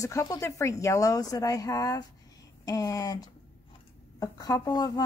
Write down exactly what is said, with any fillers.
There's a couple different yellows that I have, and a couple of them